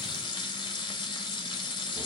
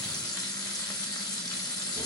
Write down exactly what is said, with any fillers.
(no speech)